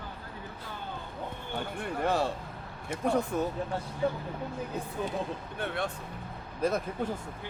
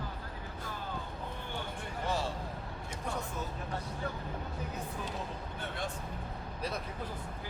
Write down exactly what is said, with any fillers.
아 그래 내가 개 꼬셨어. 야 나 진짜 못 혼내겠어. 근데 왜 왔어? 내가 개 꼬셨어.